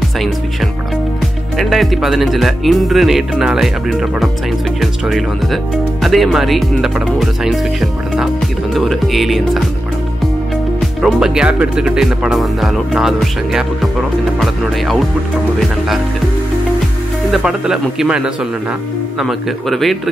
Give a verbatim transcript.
Science fiction படம். ரெண்டாயிரத்தி பதினஞ்சில் இன்று நேற்று நாளை அப்படின்ற படம் சயின்ஸ் ஃபிக்ஷன் ஸ்டோரியில் வந்தது. அதே மாதிரி இந்த படமும் ஒரு சயின்ஸ் ஃபிக்ஷன் படம் தான். இது வந்து ஒரு ஏலியன் சார்ந்த படம். ரொம்ப கேப் எடுத்துக்கிட்டு இந்த படம் வந்தாலும் நாலு வருஷம் கேப்புக்கு அப்புறம் இந்த படத்தினுடைய அவுட்புட் ரொம்பவே நல்லா இருக்குது. இந்த படத்தில் முக்கியமாக என்ன சொல்லணும்னா, நமக்கு ஒரு வேற்று